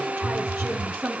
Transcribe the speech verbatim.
I June, some